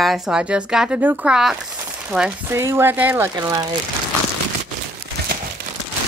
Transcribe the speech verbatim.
Guys, so I just got the new Crocs. Let's see what they're looking like.